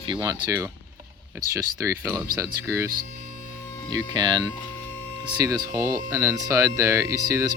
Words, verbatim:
if you want to. It's just three Phillips head screws. You can see this hole, and inside there you see this